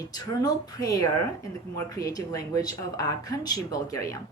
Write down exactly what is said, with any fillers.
eternal prayer in the more creative language of our country, Bulgaria.